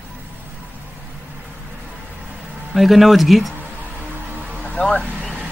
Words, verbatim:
Ay, ganawa tigit? Ganawa tigit.